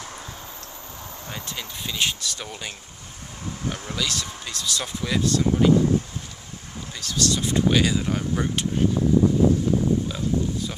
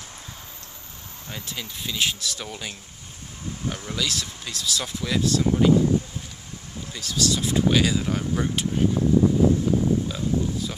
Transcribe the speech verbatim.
I intend to finish installing a release of a piece of software for somebody. A piece of software that I wrote. Well, software